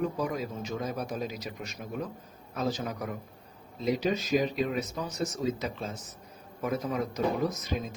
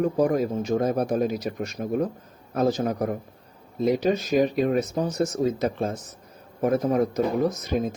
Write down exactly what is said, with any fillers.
পড়ো এবং জোড়ায় বা দলে নিচের প্রশ্নগুলো আলোচনা করো। Letter share your responses with the class. পরে তোমার উত্তরগুলো শ্রেণীতে